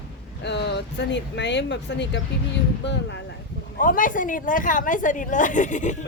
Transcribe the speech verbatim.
เออสนิทไหมแบบสนิทกับพี่พี่ยูทูบเบอร์หลายหลายคนโอ้ไม่สนิทเลยค่ะไม่สนิทเลย